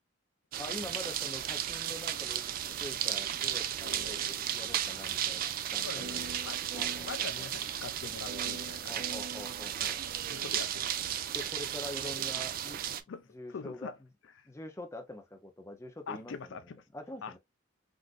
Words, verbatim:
あ、今まだその課金のなんかのスペースはどうやってやろうかなみたいな段階で、まずは皆さんに使ってもらうということやってます。で、これからいろんな重症が、重症って合ってますか、言葉。重症って言いますか、ね、合ってます、合ってます。合ってます。